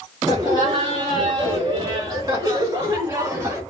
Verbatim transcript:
Uh, yeah.